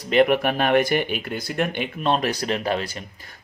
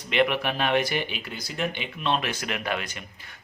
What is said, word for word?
બે પ્રકારના આવે છે, એક રેસિડન્ટ એક નોન રેસિડન્ટ આવે છે.